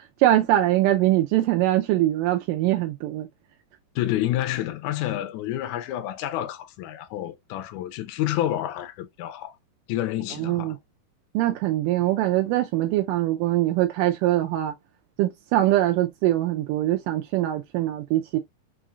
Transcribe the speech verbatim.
这样下来应该比你之前那样去旅游要便宜很多。对对，应该是的。而且我觉得还是要把驾照考出来，然后到时候去租车玩还是比较好，一个人一起的话。哦，那肯定，我感觉在什么地方，如果你会开车的话，就相对来说自由很多，就想去哪儿去哪儿，比起